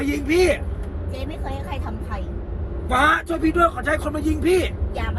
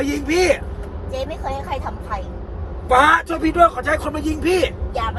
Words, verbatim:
ยิงพี่เจ๊ไม่เคยให้ใครทำใครป้าช่วยพี่ด้วยขอใช้คนมายิงพี่อย่า